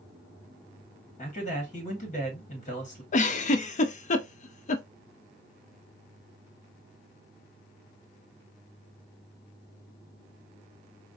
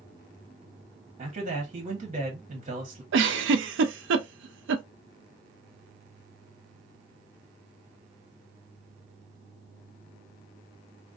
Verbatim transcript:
After that, he went to bed and fell asleep.